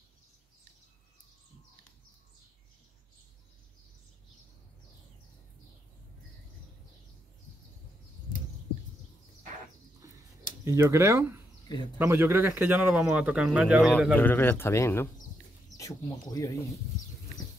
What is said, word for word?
Y yo creo, vamos, yo creo que es que ya no lo vamos a tocar más, no, ya hoy es la yo creo que ya está bien, ¿no? Yo como ha cogido ahí, ¿eh?